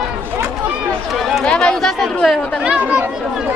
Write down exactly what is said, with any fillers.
Dávají zase druhého, tak